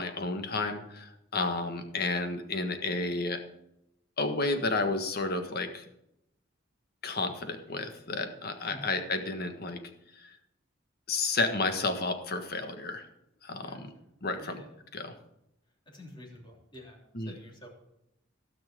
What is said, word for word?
my own time, um, and in a a way that I was sort of, like, confident with that I I I didn't, like, set myself up for failure, um, right from the get-go. That seems reasonable. Yeah, setting Mm. yourself